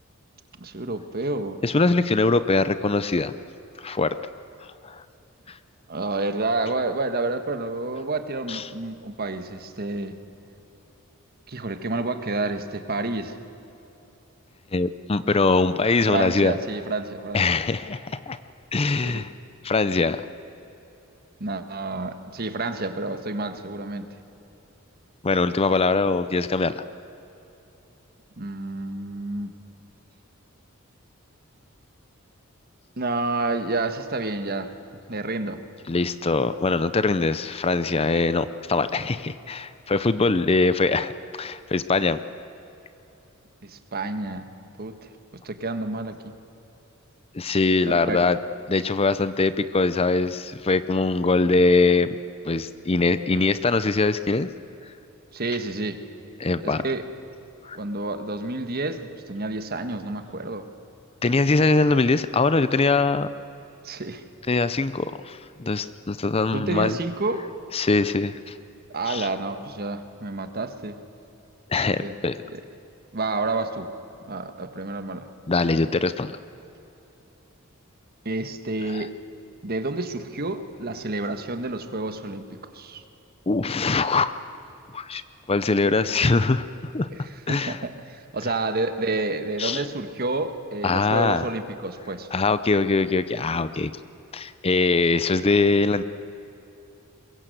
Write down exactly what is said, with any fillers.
Es europeo. Es una selección europea reconocida. Fuerte. La verdad, bueno, bueno, la verdad, pero no voy a tirar un, un- un país. Este. Híjole, qué mal voy a quedar. Este, París. Eh, pero un país o una Francia, ciudad. sí, Francia, Francia. Francia. No, no, sí, Francia, pero estoy mal, seguramente. Bueno, última palabra o quieres cambiarla. Mm, no, ya, sí está bien, ya. Me rindo. Listo. Bueno, no te rindes. Francia, eh, no, está mal. Fue fútbol, eh, fue, fue España. España. Puta, pues estoy quedando mal aquí. Sí, la Bueno, verdad, de hecho fue bastante épico, ¿sabes? Fue como un gol de, pues, Ine- Iniesta, no sé si sabes quién es. sí, sí, sí. Epa. Es que cuando dos mil diez, pues tenía diez años, no me acuerdo. ¿Tenías diez años en el dos mil diez? Ah, bueno, yo tenía, Sí. tenía cinco. Entonces, no está ¿Tú tan tenías mal. cinco? Sí, sí. Ala, no, pues ya me mataste. Ok, eh, va, ahora vas tú. Ah, la primera mala. Dale, yo te respondo. Este, ¿de dónde surgió la celebración de los Juegos Olímpicos? Uf, ¿cuál celebración? O sea, ¿de, de- de dónde surgió eh, los Juegos Ah, Olímpicos? Pues, ah, ok, ok, ok, ok. Ah, ok. Eh, eso es de la